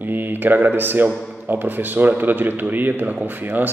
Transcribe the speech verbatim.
E quero agradecer ao, ao professor, a toda a diretoria pela confiança,